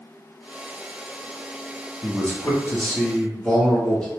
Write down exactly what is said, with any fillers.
He was quick to see vulnerable